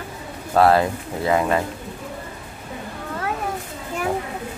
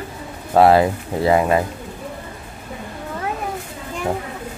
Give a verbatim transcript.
Đây, thời gian đây.